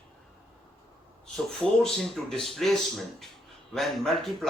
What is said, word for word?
So force into displacement when multiplied